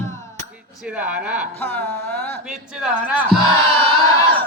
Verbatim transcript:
పిచ్చిదానా పిచ్చిదానా